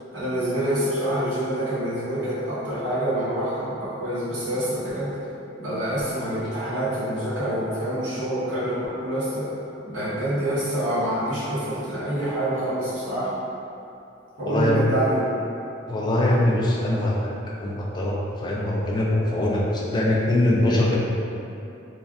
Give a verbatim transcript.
انا بالنسبه لي لسه بصراحه الجيم ده كان بالنسبه لي كانت اكتر حاجه بحاول اخد ابقى كويس، بس يا اسطى بجد بقى بقسم الامتحانات والمذاكره والفهم والشغل والكلام ده كله يا اسطى. بقى بجد يا اسطى ما عنديش افورت لاي حاجه خالص بصراحه، والله وكله يا بجد ابني، عليه. والله يا ابني بص انا فاهمك ومقدرك وفاهم، ربنا يكون في عونك، وصدقني اتنين من بشر